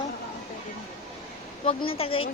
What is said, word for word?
Wag na tagay.